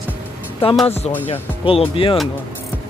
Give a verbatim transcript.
da Amazônia colombiano.